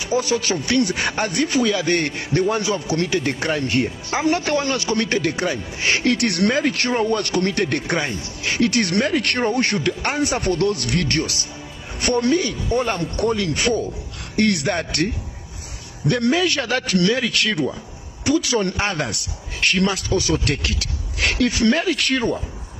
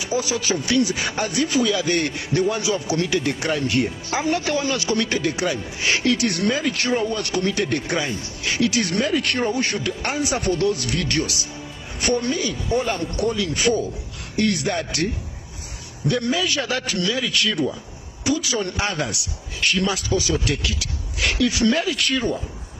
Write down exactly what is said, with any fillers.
all sorts of things as if we are the, the ones who have committed the crime here. I'm not the one who has committed the crime. It is Mary Chirwa who has committed the crime. It is Mary Chirwa who should answer for those videos. For me, all I'm calling for is that the measure that Mary Chirwa puts on others, she must also take it. If Mary Chirwa